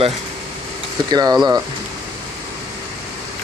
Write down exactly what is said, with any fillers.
hook it all up.